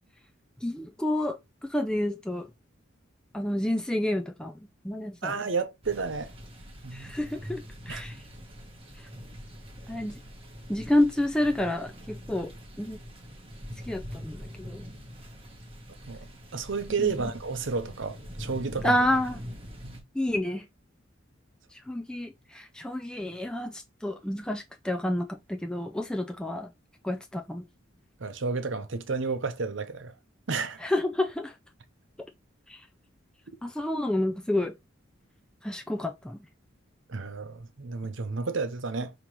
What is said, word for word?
銀行とかで言うと、あの、人生ゲームとかも、まだやってたああ、ね。やってたね。あれ、じ時間潰せるから結構うん好きだったんだけど。あ、そういう系で言えばなんかオセロとか、将棋とかも。ああ、いいね。将棋、将棋はちょっと難しくて分かんなかったけど、オセロとかは結構やってたかも。だから将棋とかも適当に動かしてやっただけだから。遊ぶのがなんかすごい賢かったね。うん、でもいろんなことやってたね。